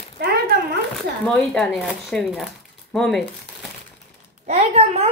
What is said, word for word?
დარგა მამცა მოიტანე არ შევინახ მომეც დარგა